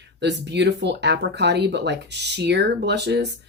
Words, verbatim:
those beautiful apricot-y but like sheer blushes.